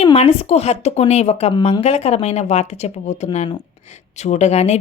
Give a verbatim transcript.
మనసుకు హత్తుకునే ఒక మంగళకరమైన వార్త చెప్పబోతున్నాను. చూడగానే